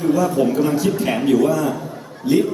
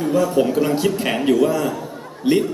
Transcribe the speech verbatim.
คือว่าผมกำลังคิดแผนอยู่ว่าลิฟต์